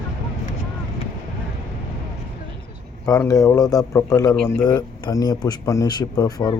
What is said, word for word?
பாருங்கள் எவ்வளோதான் ப்ரொப்பல்லர் வந்து தண்ணியை புஷ் பண்ணி ஷிப்பை ஃபார்